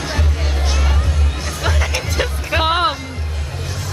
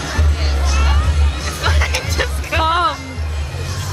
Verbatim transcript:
It's fine, just come.